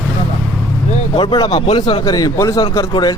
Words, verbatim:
ಕೊಡ್ಬೇಡಮ್ಮ, ಪೊಲೀಸವ್ರನ್ನ ಕರಿ, ಪೊಲೀಸವ್ರನ್ನ ಕರೆದು ಕೊಡು.